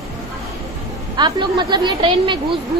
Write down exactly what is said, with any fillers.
आप लोग मतलब ये ट्रेन में घुस घुस